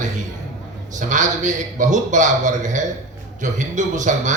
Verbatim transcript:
नहीं है। समाज में एक बहुत बड़ा वर्ग है जो हिंदू मुसलमान